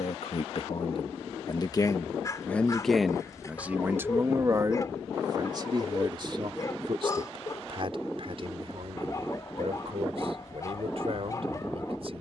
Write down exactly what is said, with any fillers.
creek behind him. And again, and again, as he went along the road, he fancied he heard a soft footstep pad padding behind him. But of course, when he looked round, he could see